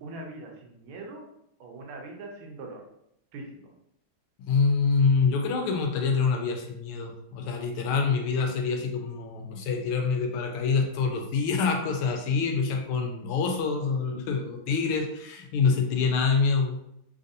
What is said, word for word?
¿Una vida sin miedo o una vida sin dolor físico? Mm, yo creo que me gustaría tener una vida sin miedo. O sea, literal, mi vida sería así como, no sé, tirarme de paracaídas todos los días, cosas así, luchar con osos o tigres y no sentiría nada de miedo.